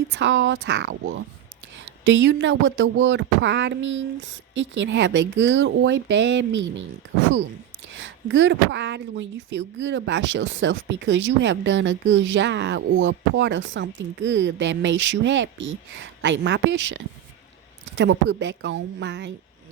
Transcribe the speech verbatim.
tall tower. Do you know what the word pride means? It can have a good or a bad meaning. Hmm. Good pride is when you feel good about yourself because you have done a good job or a part of something good that makes you happy. Like my picture. I'm going to put back on my